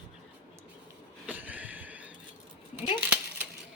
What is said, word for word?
Okay.